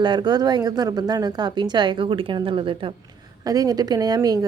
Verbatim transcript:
എല്ലാവർക്കും അത് ഭയങ്കര നിർബന്ധമാണ് കാപ്പിയും ചായയൊക്കെ കുടിക്കണം എന്നുള്ളത് കേട്ടോ. അത് കഴിഞ്ഞിട്ട് പിന്നെ ഞാൻ മീൻ